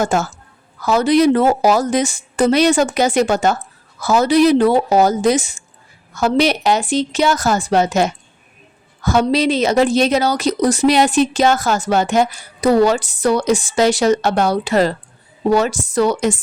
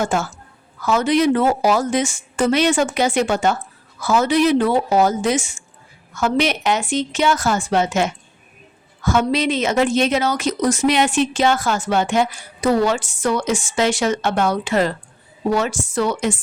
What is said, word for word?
पता? How do you know all this? तुम्हें ये सब कैसे पता? How do you know all this? हम में ऐसी क्या ख़ास बात है? हम में नहीं, अगर ये कहना हो कि उसमें ऐसी क्या ख़ास बात है तो what's so special about her? What's so